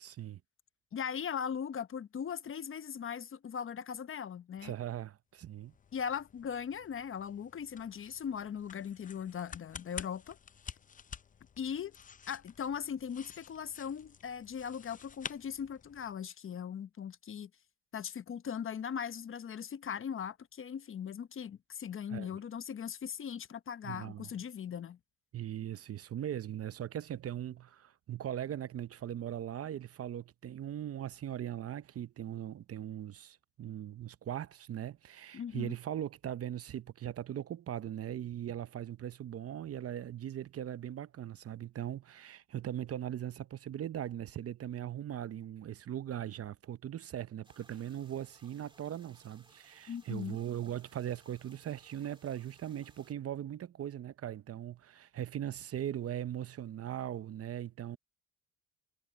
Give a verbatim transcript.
sim. E aí ela aluga por duas, três vezes mais o o valor da casa dela, né? Tá, sim. E ela ganha, né? Ela lucra em cima disso, mora no lugar do interior da, da, da Europa. E a- então, assim, tem muita especulação é, de aluguel por conta disso em Portugal. Acho que é um ponto que está dificultando ainda mais os brasileiros ficarem lá, porque, enfim, mesmo que se ganhe em É, euro, não se ganha o suficiente para pagar o custo não. de vida, né? Isso, isso mesmo, né? Só que assim, tem um, um colega, né, que nem eu te falei, mora lá, e ele falou que tem um, uma senhorinha lá que tem, um, tem uns, um- uns quartos, né? E ele Uhum. falou que tá vendo se, porque já tá tudo ocupado, né? E ela faz um preço bom e ela diz ele que ela é bem bacana, sabe? Então, eu também tô analisando essa possibilidade, né? Se ele também arrumar ali um, esse lugar e já for tudo certo, né? Porque eu também não vou assim na tora, não, sabe? Eu Uhum. vou, eu gosto de fazer as coisas tudo certinho, né? Para justamente porque envolve muita coisa, né, cara? Então, é financeiro, é emocional, né? Então,